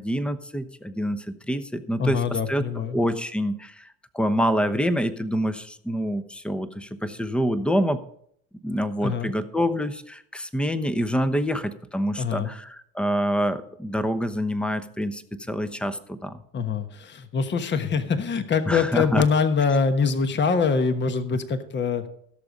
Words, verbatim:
одиннадцать одиннадцать тридцать. Ну, то есть Ага, да, остается понимаю. очень такое малое время, и ты думаешь: "Ну, всё, вот еще посижу вот дома, м, вот, Ага. приготовлюсь к смене". И уже надо ехать, потому что, Ага. а, дорога занимает, в принципе, целый час туда. Ага. Ну, слушай, как бы это банально ни звучало и, может быть, как-то